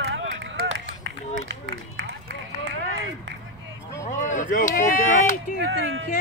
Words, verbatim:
There we go, full count.